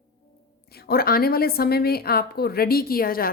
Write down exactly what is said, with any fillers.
और आने वाले समय में आपको रेडी किया जा